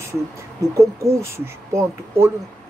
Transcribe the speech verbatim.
no concursos, ponto, olho